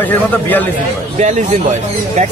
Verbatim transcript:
বিয়াল্লিশ দিন বয়স।